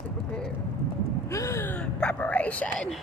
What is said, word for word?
Prepare. Preparation.